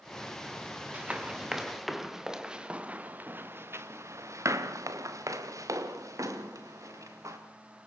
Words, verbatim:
(no speech)